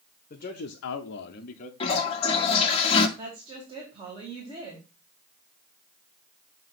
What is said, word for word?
The judges outlawed him because... That's just it, Polly, you did.